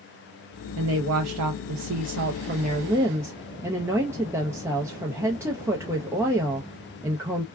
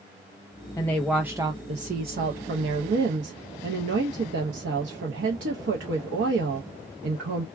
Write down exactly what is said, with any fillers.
And they washed off the sea salt from their limbs, and anointed themselves from head to foot with oil, and combed